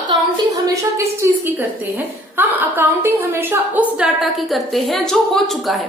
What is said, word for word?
Accounting हमेशा किस चीज की करते हैं? हम अकाउंटिंग हमेशा उस डाटा की करते हैं जो हो चुका है।